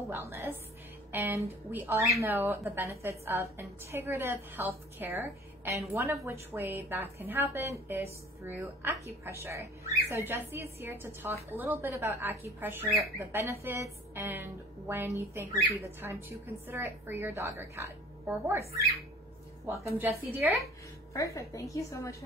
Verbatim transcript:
wellness, and we all know the benefits of integrative health care, and one of which way that can happen is through acupressure. So Jessie is here to talk a little bit about acupressure, the benefits, and when you think would be the time to consider it for your dog or cat or horse. Welcome, Jessie dear. Perfect, thank you so much.